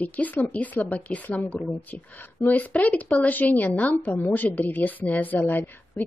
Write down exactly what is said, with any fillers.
при кислом и слабокислом грунте. Но исправить положение нам поможет древесная зола. Ведь